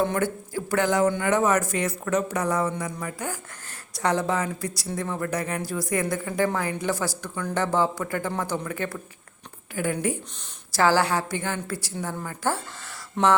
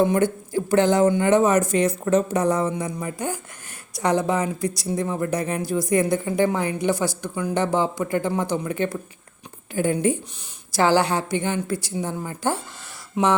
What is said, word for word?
తమ్ముడు ఇప్పుడు ఎలా ఉన్నాడో వాడి ఫేస్ కూడా ఇప్పుడు అలా ఉందన్నమాట. చాలా బాగా అనిపించింది మా బుడ్డగాని చూసి. ఎందుకంటే మా ఇంట్లో ఫస్ట్ కూడా బాబు పుట్టడం మా తమ్ముడికే పుట్టాడండి. చాలా హ్యాపీగా అనిపించింది అనమాట. మా